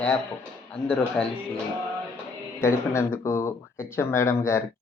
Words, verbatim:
tap అందరూ కలిసి గడిపినందుకు HM madam గారికి